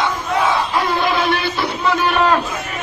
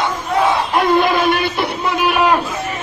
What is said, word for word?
আল্লাহ আল্লাহ